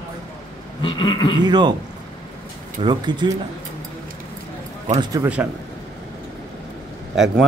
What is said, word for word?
কী রোগ? রোগ কিছুই না, কনস্টিপেশন। এক মাস